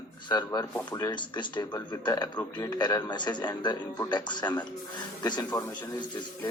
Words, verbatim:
server populates this table with the appropriate error message and the input X M L. This information is displayed